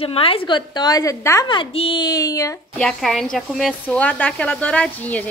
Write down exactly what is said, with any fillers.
mais gostosa da Madinha. E a carne já começou a dar aquela douradinha, gente.